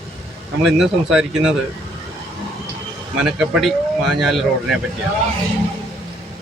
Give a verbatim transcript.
നമ്മൾ ഇന്ന് സംസാരിക്കുന്നത് മനക്കപ്പടി മാഞ്ഞാൽ റോഡിനെ പറ്റിയാണ്.